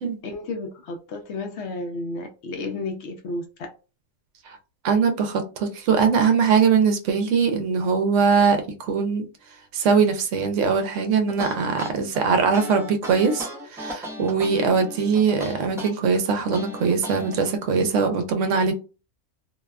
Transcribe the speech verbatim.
انتي بتخططي مثلا لابنك ايه في المستقبل؟ انا بخطط له. انا اهم حاجه بالنسبه لي ان هو يكون سوي نفسيا. دي اول حاجه، ان انا أ- اعرف اربيه كويس واوديه اماكن كويسه، حضانه كويسه، مدرسه كويسه، وابقى مطمنه عليه